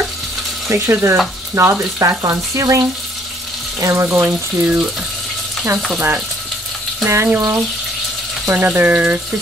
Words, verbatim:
Make sure the knob is back on sealing, and we're going to cancel that manual for another